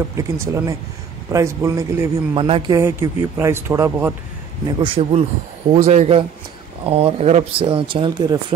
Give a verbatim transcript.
लेकिन सेलर ने प्राइस बोलने के लिए भी मना किया है क्योंकि प्राइस थोड़ा बहुत नेगोशिएबल हो जाएगा। और अगर आप चैनल के रेफरेंस